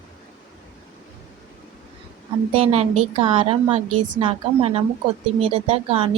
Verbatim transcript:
అంతేనండి. కారం మగ్గేసినాక మనము కొత్తిమీరతో గార్నిష్